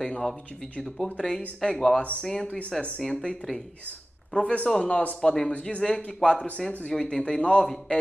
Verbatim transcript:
e nove dividido por três é igual a cento e sessenta e três. Professor, nós podemos dizer que quatrocentos e oitenta e nove é